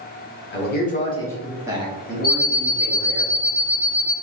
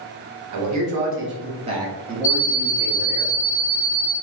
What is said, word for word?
I want you to draw attention to the fact in order to be a Taylor area.